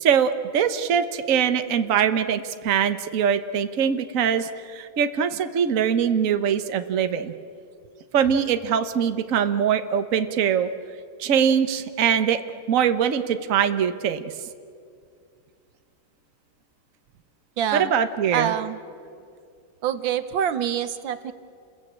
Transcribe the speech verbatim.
So, this shift in environment expands your thinking because you're constantly learning new ways of living. For me, it helps me become more open to change and more willing to try new things. What Yeah. about you? Um, okay, for me, stepping